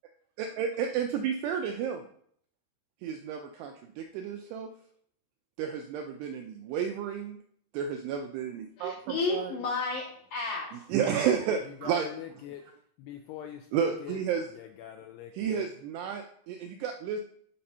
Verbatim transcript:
and, and, and to be fair to him, he has never contradicted himself. There has never been any wavering. There has never been any compromise. Eat my ass. Yeah. You gotta like, lick it before you stick look, it. He has, you gotta lick he it. has not, and you got, listen,